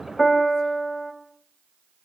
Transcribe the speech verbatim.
(no speech)